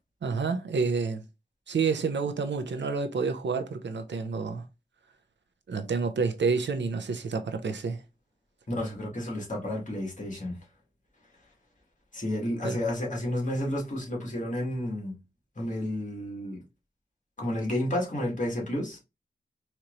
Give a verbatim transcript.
Ajá. Eh, sí, ese me gusta mucho. No lo he podido jugar porque no tengo, no tengo PlayStation y no sé si está para P C. No, yo creo que solo está para el PlayStation. Sí, el- hace, hace, hace unos meses los pus- lo pusieron en, en el, como en el Game Pass, como en el P S Plus.